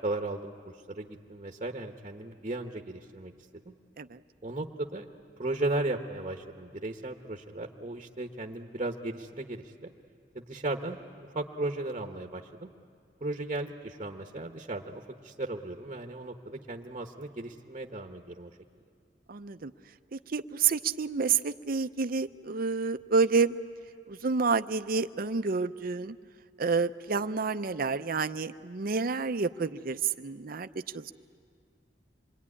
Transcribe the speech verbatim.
Sertifikalar aldım, kurslara gittim vs. hani, kendimi bir an önce geliştirmek istedim. Evet. O noktada projeler yapmaya başladım, bireysel projeler. O, işte, kendimi biraz geliştire geliştire, eee, dışarıdan ufak projeler almaya başladım. Proje geldikçe şu an mesela dışarıdan ufak işler alıyorum ve, hani, o noktada kendimi aslında geliştirmeye devam ediyorum o şekilde. Anladım. Peki bu seçtiğin meslekle ilgili, ııı, böyle uzun vadeli öngördüğün, eee, planlar neler? Yani neler yapabilirsin? Nerede çalış